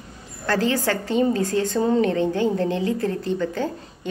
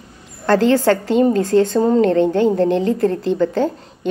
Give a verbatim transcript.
அதிக சக்தியும் விசேஷமும் நிறைந்த இந்த நெல்லித்திரி தீபத்தை